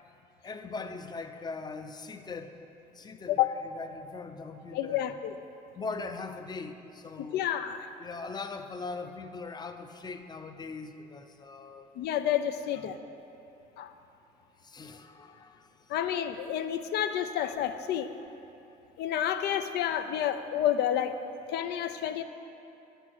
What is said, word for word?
Everybody's like uh, seated, seated right, right in front of the computer Exactly. more than half a day. So, Yeah. you know, a lot of a lot of people are out of shape nowadays because of Yeah, they're just you know, seated. I mean, and it's not just us. Like, see, in our case, we are we are older, like ten years, twenty